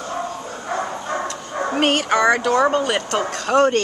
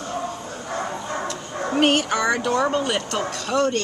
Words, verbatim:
Meet our adorable little Cody.